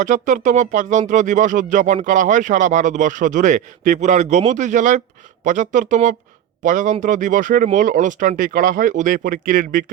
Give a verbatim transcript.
পঁচাত্তরতম প্রজাতন্ত্র দিবস উদযাপন করা হয় সারা ভারতবর্ষ জুড়ে। ত্রিপুরার গোমতী জেলায় পঁচাত্তরতম প্রজাতন্ত্র দিবসের মূল অনুষ্ঠানটি করা হয় উদয়পুর কিরিট বিক্রি